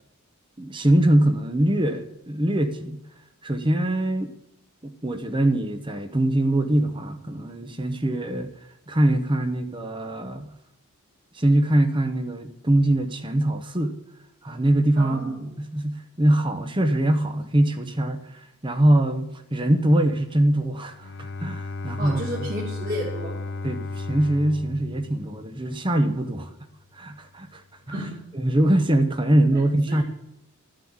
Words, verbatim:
行程可能略略紧。首先，我觉得你在东京落地的话，可能先去看一看那个，先去看一看那个东京的浅草寺啊，那个地方哦，那好，确实也好，可以求签儿，然后人多也是真多，然哦，就后是平时也多。对平时平时也挺多的，只是下雨不多。如果想讨厌人多，可以下雨。